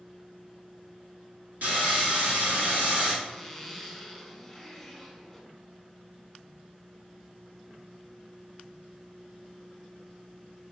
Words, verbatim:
(no speech)